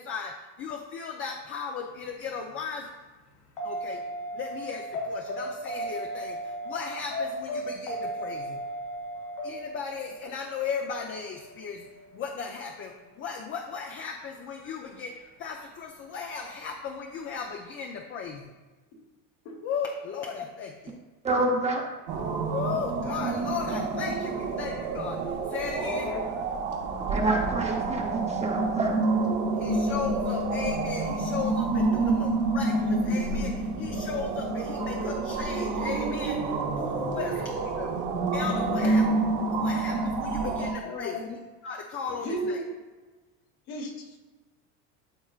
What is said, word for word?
inside. You'll feel that power. It'll, it'll rise. Okay, let me ask the question. I'm saying everything. What happens when you begin to praise him? Anybody, and I know everybody experience what that happened. What, what, what happens when you begin, Pastor Crystal, what has happened when you have begun to praise him? Woo, Lord, I thank you. Oh, God, Lord, I thank you. We thank you, God. Say it again. And I praise him. He shows up. He shows up. Amen. He shows up and do the miraculous. Amen. He shows up and he makes a change. Amen. Elder, what happens? What happens when you begin to praise him? You try to call on his name. He